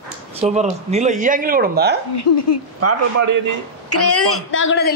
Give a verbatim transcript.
Super. నీలో ఈ angle కూడా ఉందా పాటలు పాడేది?